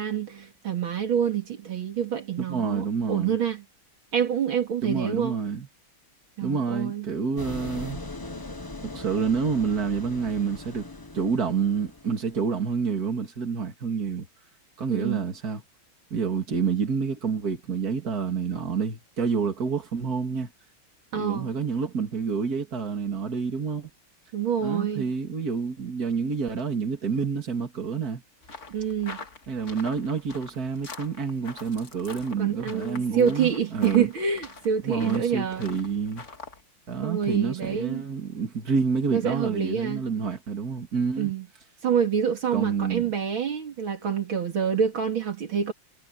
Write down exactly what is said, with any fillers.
gian thoải mái luôn, thì chị thấy như vậy đúng nó rồi, đúng rồi. ổn hơn ha. Em cũng em cũng thấy đúng thế rồi, đúng không? Rồi. Đúng rồi, rồi. Kiểu uh, thật sự là nếu mà mình làm vậy ban ngày mình sẽ được chủ động, mình sẽ chủ động hơn nhiều, mình sẽ linh hoạt hơn nhiều. Có nghĩa ừ. là sao? Ví dụ chị mà dính mấy cái công việc mà giấy tờ này nọ đi, cho dù là có work from home nha, thì ờ. cũng phải có những lúc mình phải gửi giấy tờ này nọ đi, đúng không? Đúng rồi. Đó, thì ví dụ giờ những cái giờ đó thì những cái tiệm in nó sẽ mở cửa nè. Ừ. Hay là mình nói nói chi đâu xa, mấy quán ăn cũng sẽ mở cửa để mình còn có thể ăn siêu uống. thị ờ. siêu thị Rồi, nữa siêu nhờ thị đó rồi thì nó sẽ đấy. riêng mấy cái việc đó là lý à. Nó linh hoạt này, đúng không? Ừ. Ừ. Xong rồi ví dụ sau còn... mà có em bé là còn kiểu giờ đưa con đi học, chị thấy có